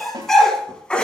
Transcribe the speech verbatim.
(no speech)